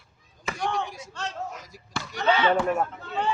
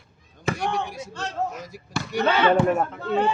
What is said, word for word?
Lalala.